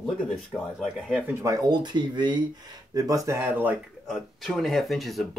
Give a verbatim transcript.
Look at this, guys, like a half inch. My old T V, it must have had like uh, two and a half inches of